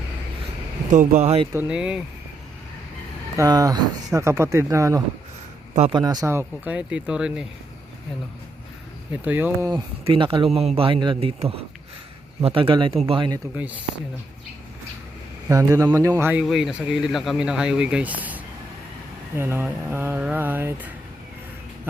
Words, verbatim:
Ito bahay to ni ka, sa kapatid na ano papanasawa ko kay Tito rin eh. Ano, ito yung pinakalumang bahay nila dito. Matagal na itong bahay nito guys. Ano, nandun naman yung highway, nasa gilid lang kami ng highway guys. Yan o, alright.